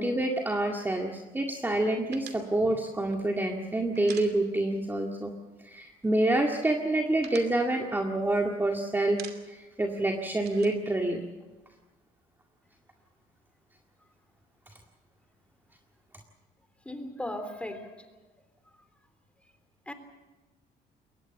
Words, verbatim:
motivate ourselves. It silently supports confidence in daily routines also. Mirrors definitely deserve an award for self reflection, literally. Perfect.